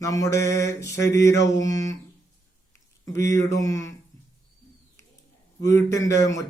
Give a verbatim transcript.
നമ്മുടെ ശരീരവും വീടും വീട്ടിൻ്റെ മുറ്റ